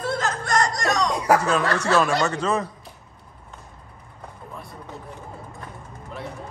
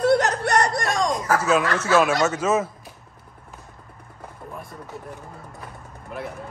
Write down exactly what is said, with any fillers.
What you got? What you got on there, Michael Jordan? Oh, I should have put that on. But I got that.